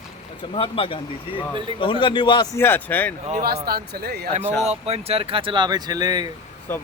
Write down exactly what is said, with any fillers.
अच्छा, महात्मा गांधी जी हुनकर निवास इएह छनि, निवास स्थान छलै। एहिमे ओ अपन चरखा चलाबै छलै, सब